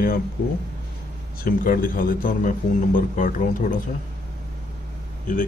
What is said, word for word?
मैं आपको SIM card दिखा देता हूँ और मैं फ़ोन नंबर काट रहा हूँ थोड़ा सा। ये